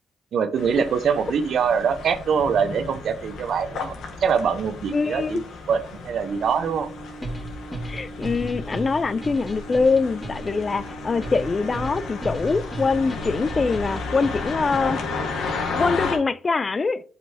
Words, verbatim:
Nhưng mà tôi nghĩ là cô sẽ một lý do nào đó khác đúng không, là để không trả tiền cho bạn đó. Chắc là bận một việc gì đó, chị bệnh hay là gì đó đúng không? Uhm, anh nói là anh chưa nhận được lương, tại vì là uh, chị đó, chị chủ quên chuyển tiền, uh, quên chuyển uh, quên đưa tiền mặt cho ảnh.